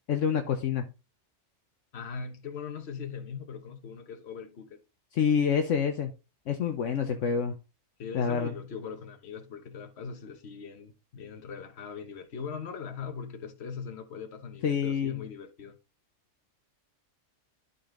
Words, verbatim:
Es de una cocina. Ah, qué bueno, no sé si es el mismo, pero conozco uno que es Overcooked. Sí, ese, ese. Es muy bueno ese juego. Sí, debe La ser muy verdad. divertido jugar con amigos porque te la pasas así bien, bien relajado, bien divertido. Bueno, no relajado porque te estresas en no poder pasar nivel, pero sí es Sí. muy divertido.